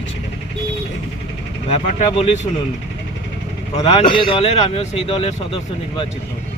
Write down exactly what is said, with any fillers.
ব্যাপারটা বলি শুনুন, প্রধান যে দলের আমিও সেই দলের সদস্য নির্বাচিত।